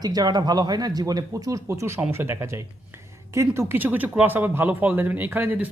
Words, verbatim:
আর্থিক জায়গাটা ভালো হয় না, জীবনে প্রচুর প্রচুর সমস্যা দেখা যায়। কিন্তু কিছু কিছু ক্রস আবার ভালো ফল দেবেন। এখানে যদি